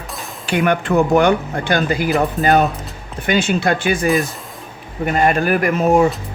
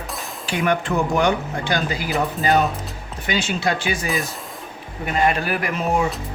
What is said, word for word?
came up to a boil. I turned the heat off. Now the finishing touches is we're going to add a little bit more